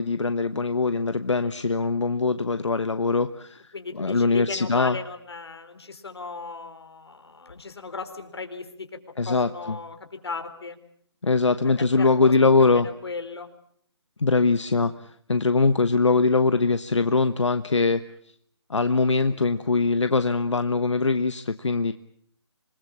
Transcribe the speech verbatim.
di prendere buoni voti, andare bene, uscire con un buon voto, poi trovare lavoro, Quindi tu uhm, dici che bene o male all'università. non non ci sono non ci sono grossi imprevisti che po Esatto. possono capitarti. Esatto, mentre sul Metterti a luogo di posto più o meno è lavoro quello. Bravissima. Mentre comunque sul luogo di lavoro devi essere pronto anche al momento in cui le cose non vanno come previsto e quindi